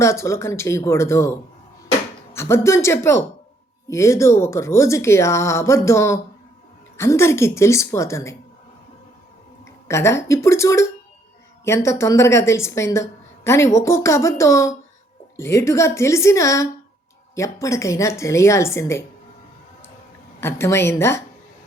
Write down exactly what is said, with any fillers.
కూడా చులకన చేయకూడదు. అబద్ధం చెప్పావు, ఏదో ఒక రోజుకి ఆ అబద్ధం అందరికీ తెలిసిపోతుంది కదా. ఇప్పుడు చూడు ఎంత తొందరగా తెలిసిపోయిందో. కానీ ఒక్కొక్క అబద్ధం లేటుగా తెలిసినా ఎప్పటికైనా తెలియాల్సిందే. అర్థమైందా?